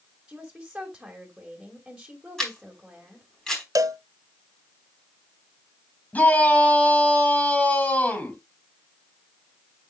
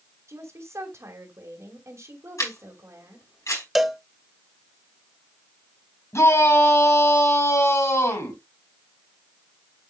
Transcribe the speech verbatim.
You must be so tired waiting, and she will be so glad. Goal!